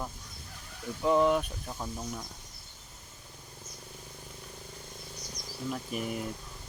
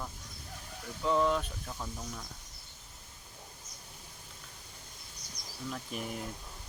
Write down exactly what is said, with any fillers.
그리고 저쪽 건동나 누나께